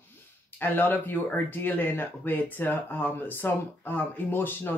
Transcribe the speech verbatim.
A lot of you are dealing with uh, um, some um, emotional